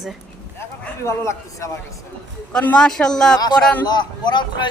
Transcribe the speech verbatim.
খুবই ভালো লাগতেছে আমার কাছে। কোন মাশাআল্লাহ পরান